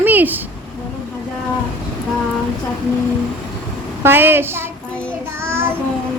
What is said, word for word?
নিরামিষ ভাজা ডাল চাটনি পায়েস